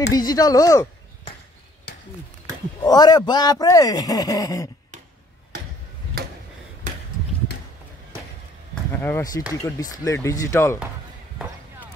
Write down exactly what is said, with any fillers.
Digital हो। अरे बाप रे अब सिटी को डिस्प्ले डिजिटल।